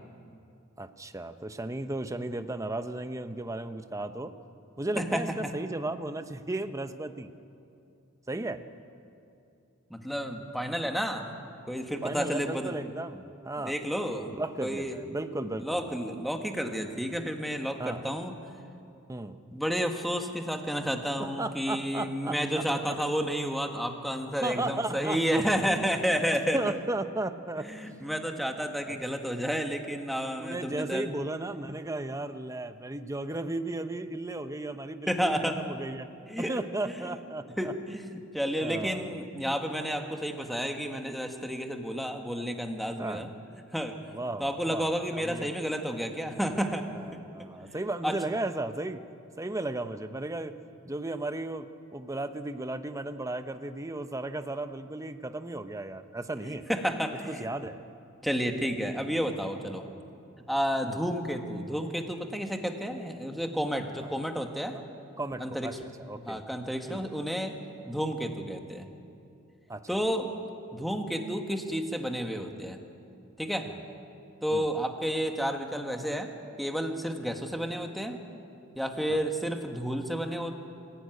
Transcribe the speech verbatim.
अच्छा, तो शनि तो शनि देवता नाराज हो जाएंगे उनके बारे में कुछ कहा तो। मुझे लगता है इसका सही जवाब होना चाहिए बृहस्पति। सही है, मतलब फाइनल है ना, कोई फिर पता चले बदल एकदम। हाँ, देख लो कोई, बिल्कुल लॉक लॉक ही कर दिया। ठीक है, फिर मैं लॉक हाँ, करता हूँ। बड़े अफसोस के साथ कहना चाहता हूँ कि मैं जो चाहता था वो नहीं हुआ, तो आपका आंसर एकदम सही है। मैं तो चाहता था कि गलत हो जाए, लेकिन मैं जैसे ही बोला ना, मैंने कहा यार ले मेरी ज्योग्राफी भी अभी इल्ले हो गई, हमारी खत्म हो गई है। चलिए, लेकिन यहाँ पे मैंने आपको सही फंसाया कि मैंने जो इस तरीके से बोला, बोलने का अंदाज मेरा, तो आपको लगा होगा कि मेरा सही में गलत हो गया क्या। सही बात, मुझे लगा ऐसा, सही सही में लगा मुझे। मैंने कहा जो भी हमारी वो, वो बुलाती थी, गुलाटी मैडम पढ़ाया करती थी, वो सारा का सारा बिल्कुल ही खत्म ही हो गया यार, ऐसा नहीं है। कुछ याद है। चलिए ठीक है, अब ये बताओ, चलो धूमकेतु, धूमकेतु पता है किसे कहते हैं? उसे कोमेट, जो कोमेट होते हैं अंतरिक्ष अंतरिक्ष में, उन्हें धूमकेतु कहते हैं। तो धूमकेतु किस चीज से बने हुए होते हैं? ठीक है, तो आपके ये चार विकल्प ऐसे हैं, केवल सिर्फ गैसों से बने होते हैं, या फिर सिर्फ धूल से बने हो